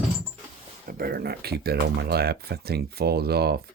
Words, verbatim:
I better not keep that on my lap if that thing falls off.